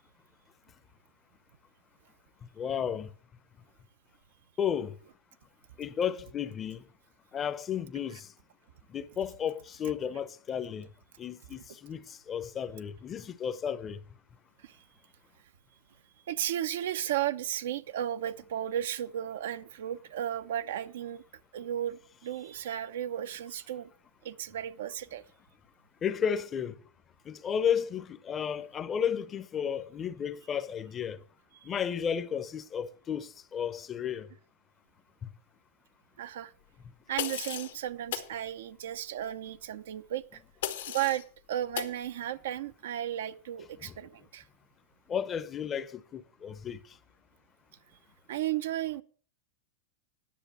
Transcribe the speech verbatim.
Wow. Oh, a Dutch baby. I have seen those. They puff up so dramatically. Is it sweet or savory? Is it sweet or savory? It's usually served sweet uh, with powdered sugar and fruit, uh, but I think you do savory versions too. It's very versatile. Interesting. It's always looking. Um, I'm always looking for new breakfast idea. Mine usually consists of toast or cereal. Haha. I'm the same. Sometimes I just uh, need something quick, but uh, when I have time, I like to experiment. What else do you like to cook or bake? I enjoy